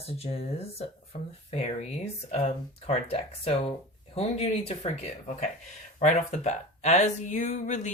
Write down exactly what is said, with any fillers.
Messages from the fairies um, card deck. So whom do you need to forgive? Okay, right off the bat, as you release